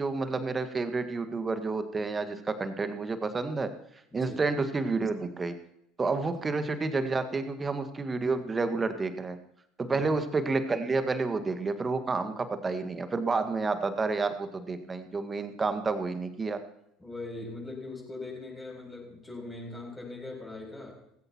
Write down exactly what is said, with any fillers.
जो मतलब मेरे फेवरेट यूट्यूबर जो होते हैं या जिसका कंटेंट मुझे पसंद है, इंस्टेंट उसकी वीडियो दिख गई, तो अब वो क्यूरियोसिटी जग जाती है क्योंकि हम उसकी वीडियो रेगुलर देख रहे हैं। तो पहले उस पे क्लिक कर लिया, पहले वो देख लिया, फिर वो काम का पता ही नहीं है, फिर बाद में आता था अरे यार वो तो देखना ही, जो मेन काम था वही नहीं किया। वही मतलब कि उसको देखने का मतलब जो मेन काम करने का है पढ़ाई का,